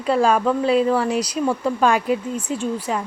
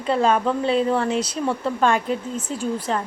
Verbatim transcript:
ఇంకా లాభం లేదు అనేసి మొత్తం ప్యాకెట్ తీసి చూశాను.